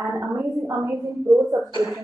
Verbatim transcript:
an amazing, amazing pro subscription